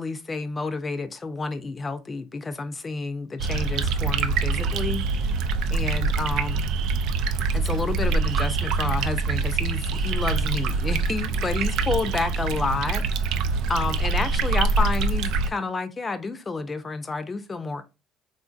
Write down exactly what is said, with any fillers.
stay motivated to wanna eat healthy because I'm seeing the changes for me physically, and, um, it's a little bit of an adjustment for our husband 'cause he's he loves meat, but he's pulled back a lot, um, and actually, I find he's kinda like, "Yeah, I do feel a difference," or, "I do feel more